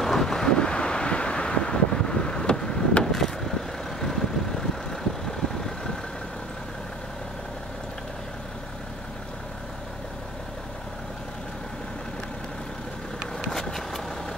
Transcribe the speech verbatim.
(no speech)